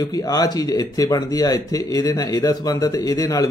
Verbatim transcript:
क्योंकि आ चीज़ इत्थे बनती है, इत्थे इहदे नाल इहदा संबंध है ते इहदे नाल